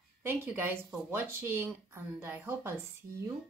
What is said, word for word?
Thank you guys for watching, and I hope I'll see you